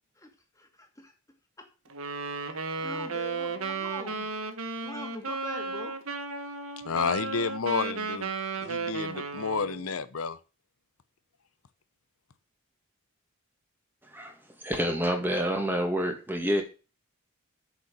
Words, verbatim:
Nah, he did more than he did more than that, brother. Yeah, my bad. I'm at work, but yeah.